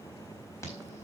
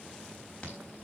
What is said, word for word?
(no speech)